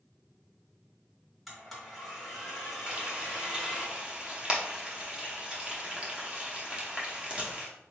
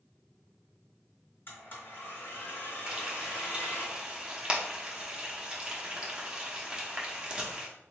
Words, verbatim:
(no speech)